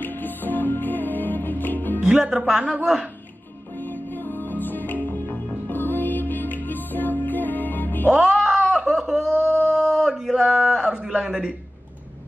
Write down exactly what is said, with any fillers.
Gila, terpana gua. Oh, gila, harus diulangin tadi.